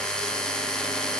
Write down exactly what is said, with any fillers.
(no speech)